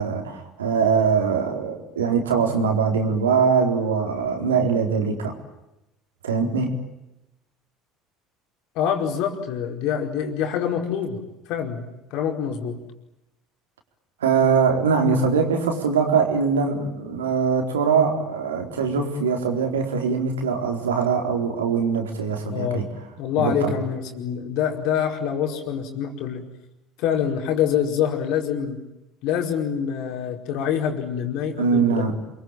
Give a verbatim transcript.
آه، يعني التواصل مع بعضهم البعض وما إلى ذلك. فهمتني؟ اه بالظبط، دي دي دي حاجة مطلوبة فعلا، كلامك مظبوط. آه نعم يا صديقي، فالصداقة إن لم آه ترى آه، تجف يا صديقي، فهي مثل الزهرة أو أو النبتة يا صديقي. اه الله عليك يا بالطبع. عم حسين، ده ده احلى وصف انا سمعته اللي فعلا حاجة زي الزهر، لازم لازم آه، تراعيها بالمي بال نعم.